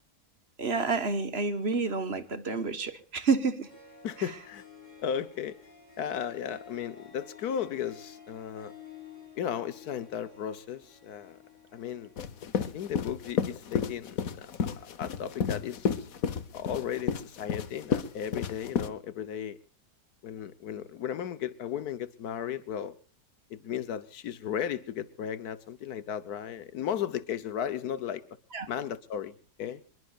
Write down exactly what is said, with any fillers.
Yeah, I, I I really don't like the temperature. Okay. Uh, yeah, I mean that's cool because uh, you know it's an entire process. Uh, I mean, I think the book i- is taking uh, a topic that is already in society now, every day. You know, every day when when when a woman get a woman gets married, well, it means that she's ready to get pregnant, something like that, right? In most of the cases, right? It's not like mandatory. Okay,